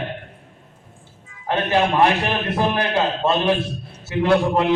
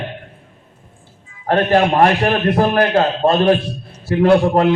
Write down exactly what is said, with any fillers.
अरे त्या महाशयाला दिसत नाही का बाजूला श्रीनिवास कॉलनी